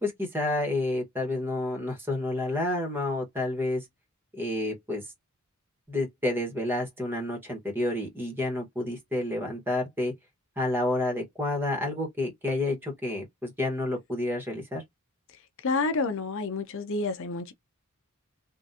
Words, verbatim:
pues quizá, eh, tal vez no no sonó la alarma o tal vez, eh, pues de te desvelaste una noche anterior y y ya no pudiste levantarte a la hora adecuada, algo que que haya hecho que, pues, ya no lo pudieras realizar. Claro, no, hay muchos días, hay much